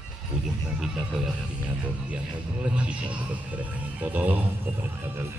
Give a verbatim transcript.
ujung rambutnya goyang diatur yang melek bisa bergerak potong keberkataan